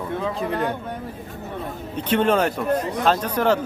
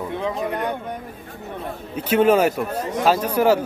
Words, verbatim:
ikki million aytyapsiz. Qancha so'radi?